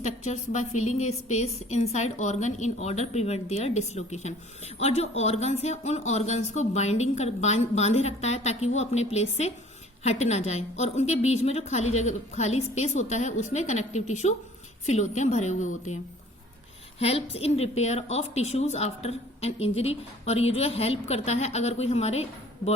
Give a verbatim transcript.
Structures bye filling A space inside organ in order prevent there dislocation. और जो organs है उन organs को बाइंडिंग कर बांधे रखता है ताकि वो अपने प्लेस से हट ना जाए, और उनके बीच में जो खाली जगह खाली स्पेस होता है उसमें कनेक्टिव टिश्यू फिल होते हैं, भरे हुए होते हैं। Helps in repair of tissues after an injury, और ये जो है हेल्प करता है अगर कोई हमारे